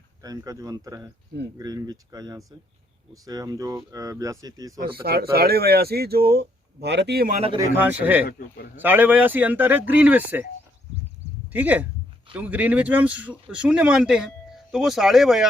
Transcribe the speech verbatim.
time का जो अंतर है ग्रीनविच का यहाँ से, उससे हम जो बयासी तीस और साढ़े बयासी जो भारतीय मानक रेखांश है, साढ़े बयासी अंतर है ग्रीनविच से, ठीक है, क्योंकि ग्रीनविच में हम शून्य मानते हैं, तो वो साढ़े बयासी